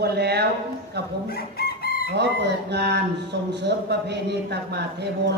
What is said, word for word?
แล้วกับผมขอเปิดงานส่งเสริมประเพณีตักบาตรเทโว